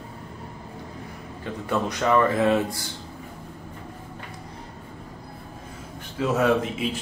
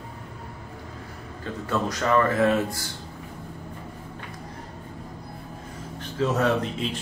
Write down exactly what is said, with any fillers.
Got the double shower heads. Still have the H